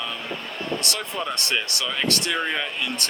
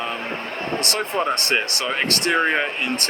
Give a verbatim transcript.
Um, so far that's it. So exterior, interior.